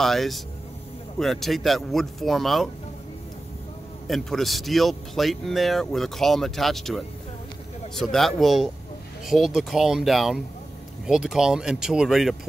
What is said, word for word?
We're going to take that wood form out and put a steel plate in there with a column attached to it. So that will hold the column down, hold the column until we're ready to pour.